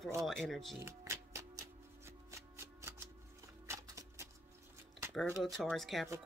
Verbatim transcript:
overall energy. Virgo, Taurus, Capricorn.